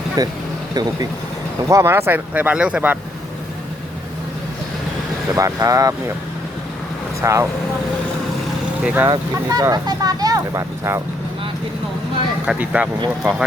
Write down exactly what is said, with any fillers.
หลวงพ่อมาแล้วใส่ใส่บาตรเร็วใส่บาตรใส่บาตรครับนี่เช้าโอเคครับคลิปนี้ก็ใส่บาตรเช้าใครติดตามผมก็ขอให้